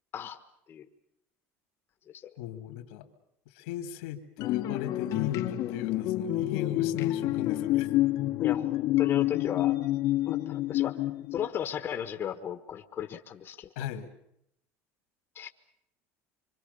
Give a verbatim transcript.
あっていう感じでしたね。もうなんか、先生って呼ばれていいのかっていうような、その威厳を失う瞬間ですよね。いや、本当にあの時は、また私は、その後の社会の授業はこう、ゴリッゴリでやったんですけど、はい。